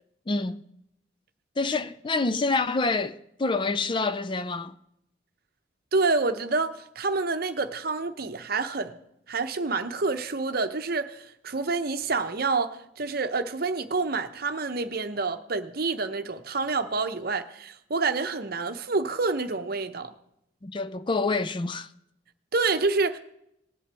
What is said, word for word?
嗯，就是那你现在会不容易吃到这些吗？对，我觉得他们的那个汤底还很还是蛮特殊的，就是除非你想要，就是呃，除非你购买他们那边的本地的那种汤料包以外，我感觉很难复刻那种味道。你觉得不够味是吗？对，就是。